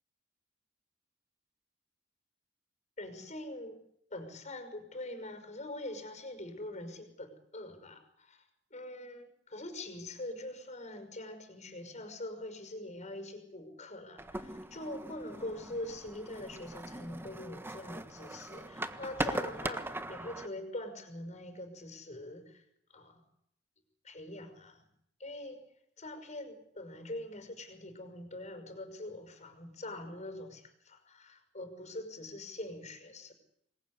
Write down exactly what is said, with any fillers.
人性本善不对吗？可是我也相信理论人性本恶啦。嗯，可是其次，就算家庭、学校、社会，其实也要一起补课啦，就不能够是新一代的学生才能够拥有这门知识，那这样的话也会成为断层的那一个知识呃培养啊，因为诈骗本来就应该是全体公民都要有这个自我防诈的那种想法，而不是只是限于学生。